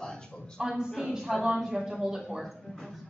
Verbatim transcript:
On stage, how long do you have to hold it for?